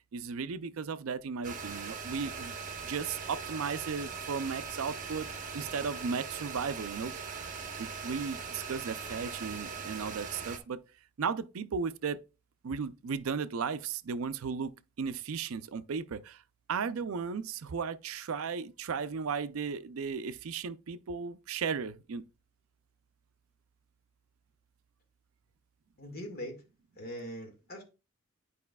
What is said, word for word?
Is really because of that, in my opinion. We just optimize it for max output instead of max survival, you know? We, we discussed that fetching and all that stuff, but now the people with that re- redundant lives, the ones who look inefficient on paper, are the ones who are try thriving while the the efficient people share. You Indeed, mate. And